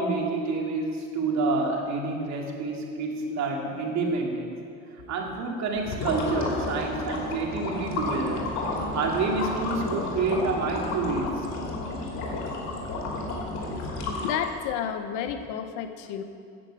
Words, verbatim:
vegetables to the reading recipes, kids learn independence. And food connects culture, science, and creativity together. Our read schools could create a mindful eats. That's uh, very perfect, you.